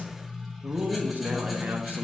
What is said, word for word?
Ooh, well, I have some